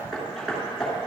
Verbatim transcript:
(no speech)